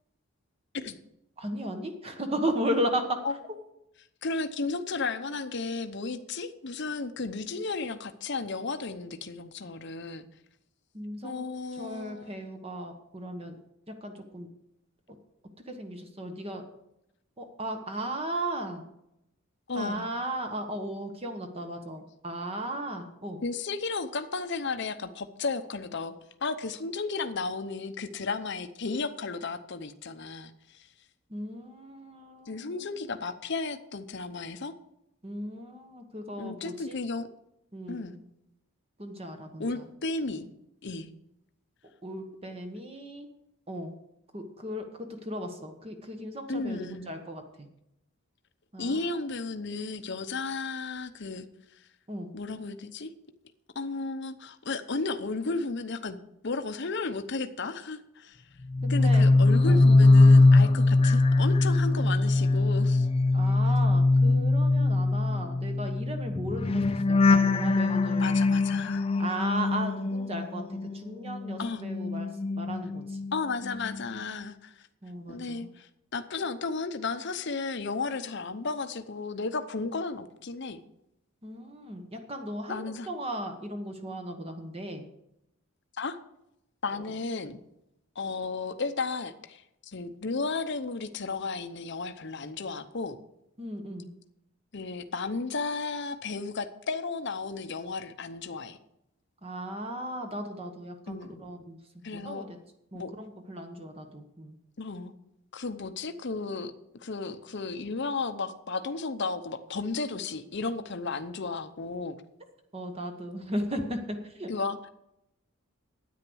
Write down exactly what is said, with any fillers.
아니, 아니? 몰라. 어? 그러면 김성철을 알 만한 게 뭐 있지? 무슨 그 류준열이랑 같이 한 영화도 있는데 김성철은 어 김성철 배우가 그러면 약간 조금 어, 어떻게 생기셨어? 네가 어, 아, 아, 아, 어. 아, 어, 어, 기억났다, 맞아. 아, 그 어, 슬기로운 깜빵 생활에 약간 법자 역할로 나오 아, 그 송중기랑 나오는 그 드라마의 게이 역할로 나왔던 애 있잖아. 그 음, 송중기가 마피아였던 드라마에서 음, 그거 어쨌든 그 뭐지? 영, 음, 음, 뭔지 알아, 뭔지 알아. 올빼미. 예. 올빼미, 어, 그, 그, 그것도 들어봤어. 그, 그 김성철 배우 누군지 음. 알 것 같아. 아, 이혜영 배우는 여자 그 어, 뭐라고 해야 되지? 어, 왜 언니 얼굴 보면 약간 뭐라고 설명을 못 하겠다. 근데 그 근데, 얼굴 보면은 알 것 같은 엄청 한 거 많으시고. 아, 그러면 아마 내가 이름을 모르는 걸 수도 있어. 약간 영화 맞아, 배우들. 맞아. 아, 아, 누군지 알 것 같아. 그 중년 여성 배우 어, 말, 말하는 거지. 어, 맞아, 맞아. 어, 맞아. 근데 나쁘지 않다고 하는데 난 사실 영화를 잘 안 봐가지고 내가 본 거는 없긴 해. 음, 약간 너 나는 한국 사, 영화 이런 거 좋아하나 보다, 근데. 나? 어, 나는 어 일단 그 르와르물이 들어가 있는 영화를 별로 안 좋아하고 음, 음. 그 남자 배우가 때로 나오는 영화를 안 좋아해. 아, 나도, 나도. 약간 음. 그런, 무슨, 뭐라고 해야 그래서 되지? 뭐 뭐 그런 거 별로 안 좋아, 나도. 음. 어, 그 뭐지? 그 그 그 유명한 막 마동석 나오고 막 범죄도시 이런 거 별로 안 좋아하고 어, 나도. 그 막